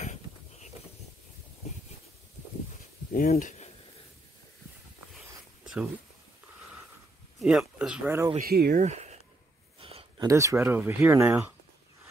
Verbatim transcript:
And so, yep, it's right over here. Now this right over here now